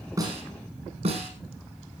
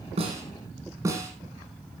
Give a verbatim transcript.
(no speech)